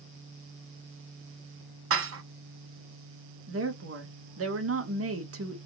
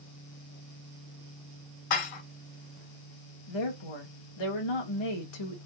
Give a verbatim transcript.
Therefore they were not made to